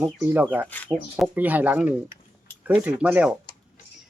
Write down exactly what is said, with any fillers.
หกปีแล้วก็หกหกปีให้หลังนี่เคยถือมาแล้ว